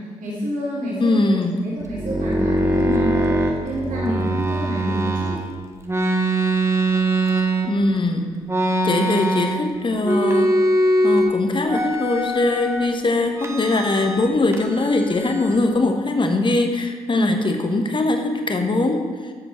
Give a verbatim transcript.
Ngày xưa ngày xưa mình thì Ừm. thế thôi, ngày xưa toàn là những cái món đó thôi, nên đâm ra mình cũng hơi hoài niệm một chút. Ừm, chị thì chị thích ờ, ờ, cũng khá là thích pizza, pizza có nghĩa là bốn người trong đó thì chị thấy mỗi người có một thế mạnh riêng nên là chị cũng khá là thích cả bốn.